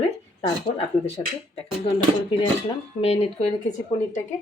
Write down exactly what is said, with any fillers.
তারপর আপনাদের সাথে দেখা। ঘন্টা পর ফিরে আসলাম, ম্যারিনেট করে রেখেছি পনিরটাকে।